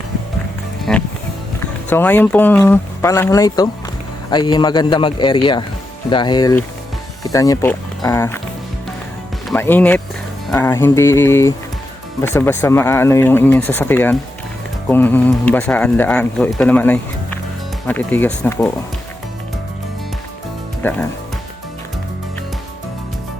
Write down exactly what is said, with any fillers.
Yan. So ngayon pong panahon na ito ay maganda mag-area dahil kita niyo po uh, mainit, uh, hindi basta-basta maano yung inyong sasakyan kung basa ang daan. So ito naman ay matitigas na po daan.